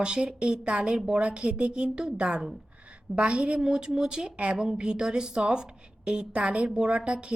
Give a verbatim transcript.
রসের এই তালের বড়া খেতে কিন্তু দারুণ। বাহিরে মুচমুচে এবং ভিতরে সফট এই তালের বড়াটা খেতে